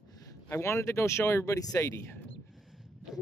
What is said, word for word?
I wanted to go show everybody Sadie.